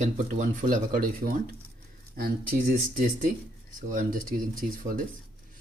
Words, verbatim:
You can put one full avocado if you want, and cheese is tasty, so I'm just using cheese for this.